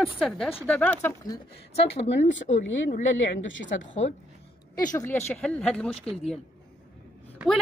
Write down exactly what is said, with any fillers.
ما نستافداش. ودابا تنطلب من المسؤولين ولا اللي عنده شي تدخل يشوف ليا شي حل لهذا المشكل ديالي.